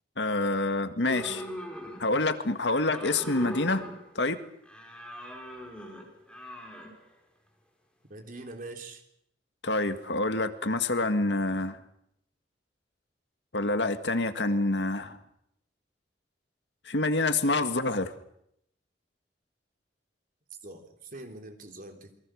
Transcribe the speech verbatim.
آه ماشي. هقول لك هقول لك اسم مدينة طيب. مدينة ماشي. طيب هقول لك مثلا آه، ولا لا التانية كان آه، في مدينة اسمها الظاهر. الظاهر فين مدينة الظاهر دي؟